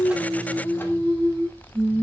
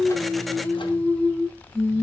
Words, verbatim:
(no speech)